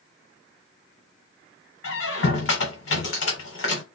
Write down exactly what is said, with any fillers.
(no speech)